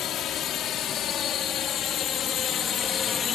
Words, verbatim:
(no speech)